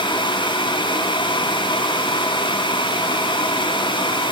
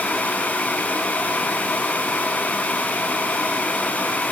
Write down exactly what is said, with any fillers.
(no speech)